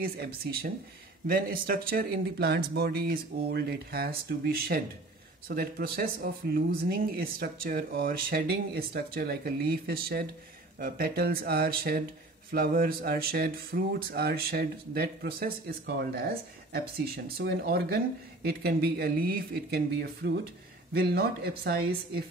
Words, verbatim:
is abscission. When a structure in the plant's body is old, it has to be shed. So that process of loosening a structure or shedding a structure, like a leaf is shed, uh, petals are shed, flowers are shed, fruits are shed, that process is called as abscission. So an organ, it can be a leaf, it can be a fruit, will not abscise if